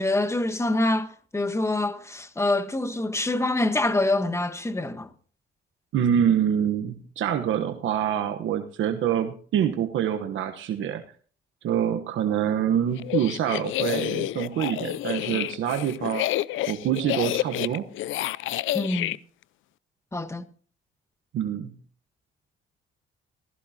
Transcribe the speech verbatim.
觉得就是像它，比如说，呃，住宿吃方面价格有很大的区别吗？嗯，价格的话，我觉得并不会有很大区别，就可能布鲁塞尔会更贵一点，但是其他地方我估计都差不多。嗯，好的。嗯。